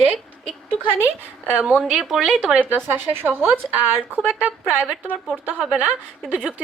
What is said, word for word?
একটুখানি মন দিয়ে পড়লেই তোমার এ প্লাস আসা সহজ, আর খুব একটা প্রাইভেট তোমার পড়তে হবে না, কিন্তু যুক্তি